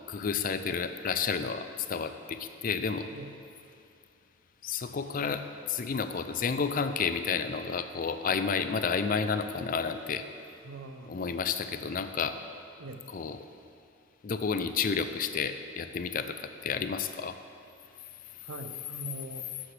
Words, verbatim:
工夫されてらっしゃるのは伝わってきて、でもそこから次のこう前後関係みたいなのがこう曖昧まだ曖昧なのかななんて思いましたけど、なんかこうどこに注力してやってみたとかってありますか？はい、あの